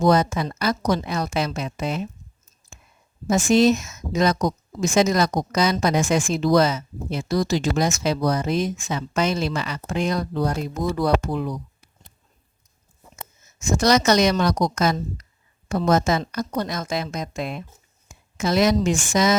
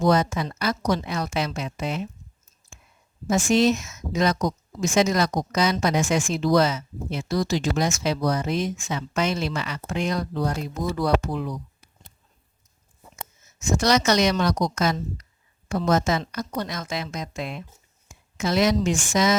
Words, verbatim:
buatan akun L T M P T masih dilaku, bisa dilakukan pada sesi dua, yaitu tujuh belas Februari sampai lima April dua ribu dua puluh. Setelah kalian melakukan pembuatan akun L T M P T, kalian bisa